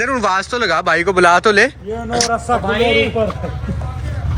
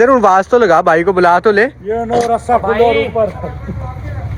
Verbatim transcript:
तेरे आवाज तो लगा, भाई को बुला तो ले। ये नो रस्सा ऊपर